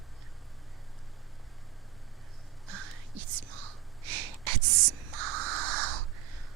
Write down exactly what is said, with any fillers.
It's small. It's small.